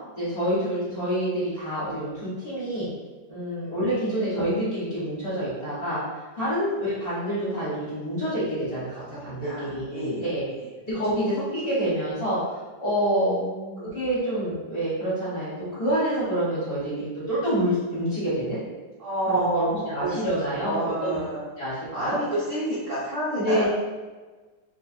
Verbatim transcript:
이제 저희 둘 저희들이 다 어떻게 보면 두 팀이 음 원래 기존에 저희들끼리 이렇게 뭉쳐져 있다가 다른 왜 반들도 다 이렇게 좀 뭉쳐져 있게 되잖아요, 각자 그렇습니다. 반들끼리. 예예. 예. 예. 근데 거기 이제 섞이게 되면서 어 그게 좀 왜 그렇잖아요. 또 그 안에서 그러면 저희들끼리 또 똘똘 뭉 뭉치게 되는 그런 걸 어 혹시 그럴 수 있죠. 아시려나요? 어떤 어. 건지 아실까요? 마음이 또 쓰이니까 네. 사람이다